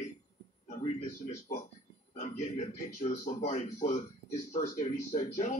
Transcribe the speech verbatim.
I'm reading this in this book. I'm getting a picture of this Lombardi before the, his first game, and he said, "Gentlemen."